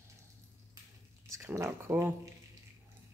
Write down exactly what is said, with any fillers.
It's coming out cool.